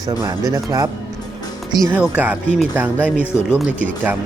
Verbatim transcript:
สมานด้วยนะครับที่ให้โอกาสพี่มีตังได้มีส่วนร่วมในกิจกรรม